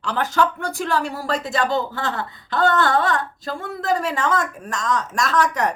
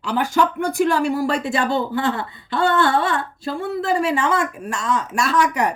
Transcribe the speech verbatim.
আমার স্বপ্ন ছিল আমি মুম্বাইতে যাব, হা হা হাওয়া হাওয়া সমুদ্র মে নামা নাহাকার